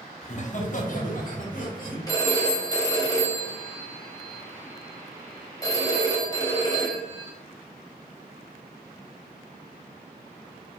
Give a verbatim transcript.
(no speech)